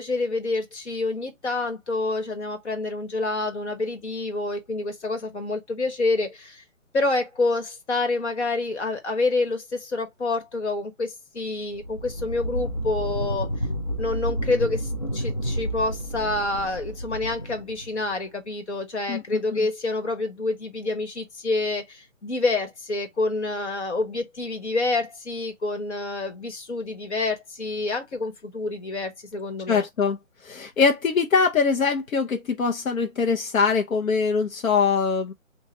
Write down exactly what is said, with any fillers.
piacere vederci ogni tanto, ci andiamo a prendere un gelato, un aperitivo e quindi questa cosa fa molto piacere. Però ecco, stare magari a avere lo stesso rapporto che ho con questi con questo mio gruppo non non credo che s ci ci possa, insomma, neanche avvicinare, capito? Cioè, Mh, mh, credo mh. che siano proprio due tipi di amicizie diverse, con eh, obiettivi diversi, con eh, vissuti diversi, anche con futuri diversi secondo me. Certo. E attività per esempio che ti possano interessare come, non so